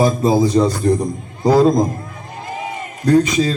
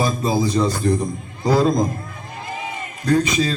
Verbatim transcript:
farklı alacağız diyordum. Doğru mu? Büyükşehir